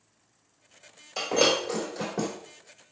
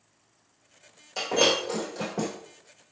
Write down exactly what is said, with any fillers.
(no speech)